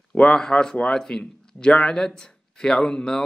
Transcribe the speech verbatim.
وحرف عطف جعلت فعل ماضي